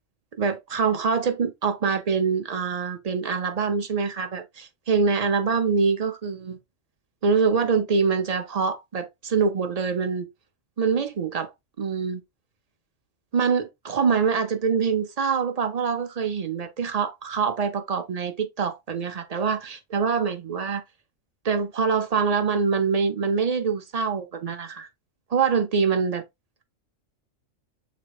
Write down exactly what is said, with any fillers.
แบบเขาเขาจะออกมาเป็นอ่าเป็นอัลบัมใช่ไหมคะแบบเพลงในอัลบัมนี้ก็คือมันรู้สึกว่าดนตรีมันจะเพราะแบบสนุกหมดเลยมันมันไม่ถึงกับอืมมันความหมายมันอาจจะเป็นเพลงเศร้าหรือเปล่าเพราะเราก็เคยเห็นแบบที่เขาเขาเอาไปประกอบใน TikTok แบบเนี้ยค่ะแต่ว่าแต่ว่าหมายถึงว่าแต่พอเราฟังแล้วมันมันไม่มันไม่ได้ดูเศร้าแบบนั้นนะคะเพราะว่าดนตรีมันแบบ